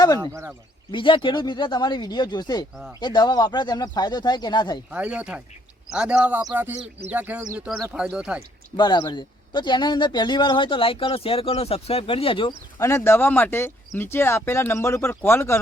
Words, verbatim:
બરાબર ને? બરાબર. બીજા ખેડૂત મિત્ર તમારી વિડીયો જોશે, એ દવા વાપરા તેમને ફાયદો થાય કે ના થાય? ફાયદો થાય. આ દવા વાપરાથી બીજા ખેડૂત મિત્રોને ફાયદો થાય. બરાબર છે. તો ચેનલ અંદર પહેલી વાર હોય તો લાઈક કરો, શેર કરો, સબસ્ક્રાઈબ કરી દેજો અને દવા માટે નીચે આપેલા નંબર ઉપર કોલ કરો.